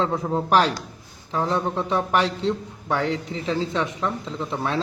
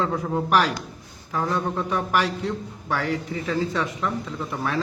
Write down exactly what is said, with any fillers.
বসাবো পাই, তাহলে হবে কত পাই কিউব বাই এই থ্রিটা নিচে আসলাম, তাহলে কত মাইনাস